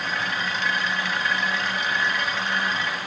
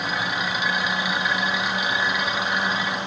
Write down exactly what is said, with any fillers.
(no speech)